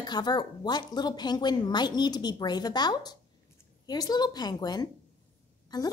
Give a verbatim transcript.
cover what little penguin might need to be brave about. Here's little penguin. A little